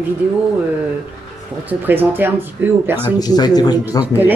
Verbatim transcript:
Vidéo euh, pour te présenter un petit peu aux personnes ah, qui te connaissent.